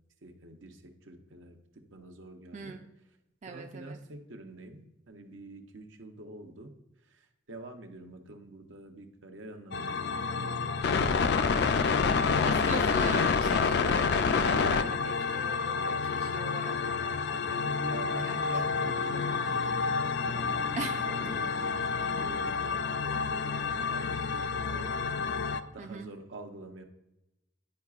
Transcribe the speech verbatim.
İstedik hani dirsek çürütmeler bir tık bana zor geldi. Hı. Şu an Evet, finans evet. sektöründeyim. Hani bir iki üç yılda oldu. Devam ediyorum. Bakalım burada bir kariyer anlamında. İstiyorsun yani işte kişi olarak. Hı Daha hı. zor algılamaya